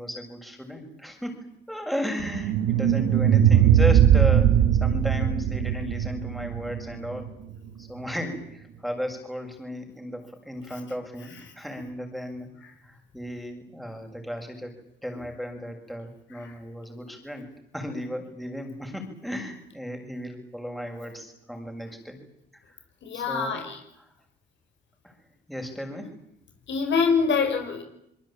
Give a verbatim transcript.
was a good student. He doesn't do anything. Just uh, sometimes he didn't listen to my words and all. So my father scolds me in the in front of him, and then he uh, the class teacher tell my parents that uh, no no he was a good student and leave, leave him. Eh, he will follow my words from the next day. So Yeah, yes, tell me. even the